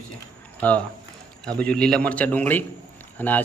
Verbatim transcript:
હા આ બાજુ લીલા મરચાં ડુંગળી અને આ